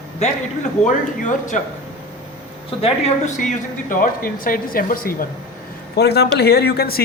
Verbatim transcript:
then it will hold your chuck. So that you have to see using the torch inside the chamber C one. For example, here you can see